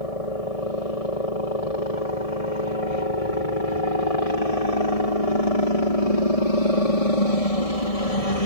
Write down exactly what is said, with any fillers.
(no speech)